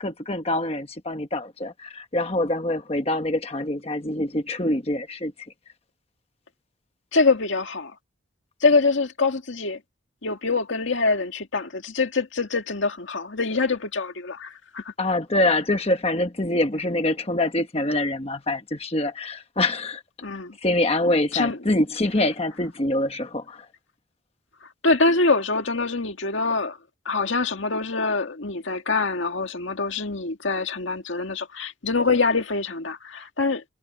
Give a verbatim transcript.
个子更高的人去帮你挡着，然后我再会回到那个场景下继续去处理这件事情。这个比较好，这个就是告诉自己有比我更厉害的人去挡着，这这这这这真的很好，这一下就不焦虑了。啊，对啊，就是反正自己也不是那个冲在最前面的人嘛，反正就是，嗯，心里安慰一下，自己欺骗一下自己，有的时候。对，但是有时候真的是你觉得好像什么都是你在干，然后什么都是你在承担责任的时候，你真的会压力非常大。但是